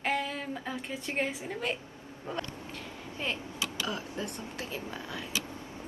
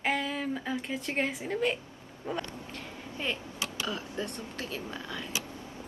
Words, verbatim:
and I'll catch you guys in a bit. Bye bye. Hey, uh, there's something in my eye.